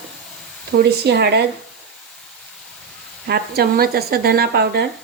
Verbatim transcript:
थोडीशी हळद, हाफ चम्मच असं धना पावडर,